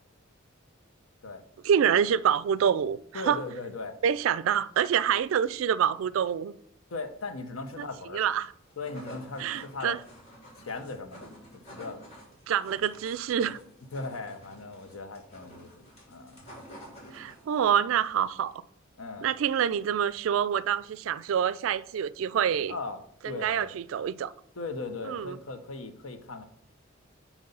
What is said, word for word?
对竟然是保护动物，对对对对没想到，而且还能吃的保护动物，对，但你只能吃吃它腿儿，奇了，对，你只能吃吃它的这钳子什么的，就这个。长了个知识。对，反正我觉得还挺有意思。嗯哦，那好好。那嗯听了你这么说，我倒是想说，下一次有机会啊，真该要对去走一走。对对对，可以嗯，可可以可以看看。